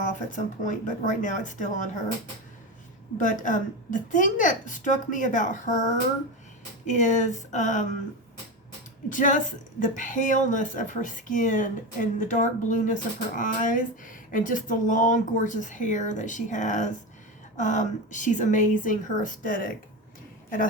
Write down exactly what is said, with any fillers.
off at some point, but right now it's still on her. But um, the thing that struck me about her is um, just the paleness of her skin and the dark blueness of her eyes and just the long, gorgeous hair that she has. Um, she's amazing, her aesthetic. And I